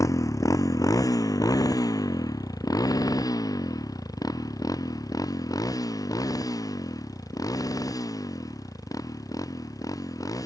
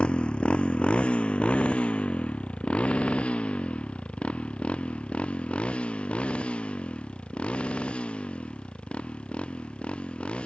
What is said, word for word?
(no speech)